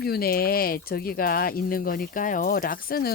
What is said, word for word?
균에 저기가 있는 거니까요. 락스는